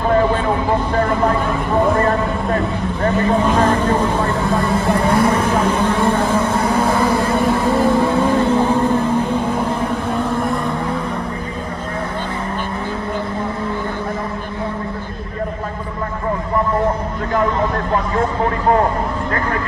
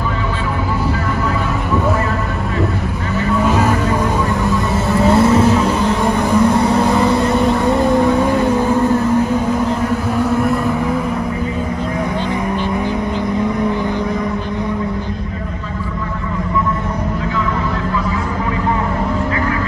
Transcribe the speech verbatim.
Young forty-four.